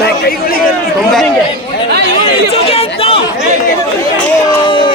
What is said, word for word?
ಗೊಂಬೆ